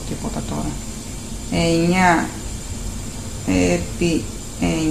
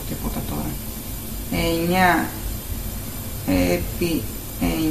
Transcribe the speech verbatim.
Τίποτα τώρα. εννιά επί